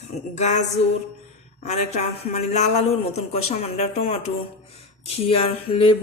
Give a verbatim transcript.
গাজর আর একটা মানে লাল আলুর মতন কষা, মানে টমেটো, খিয়ার, লেবু